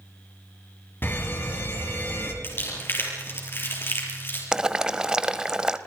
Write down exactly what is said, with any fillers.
(no speech)